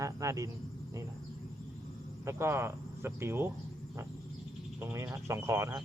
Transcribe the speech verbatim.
หน้าดินนี่นะแล้วก็สปิวนะตรงนี้นะสองขอนะ